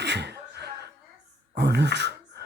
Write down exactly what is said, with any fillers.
iki, on üç,